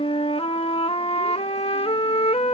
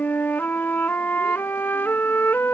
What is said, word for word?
(no speech)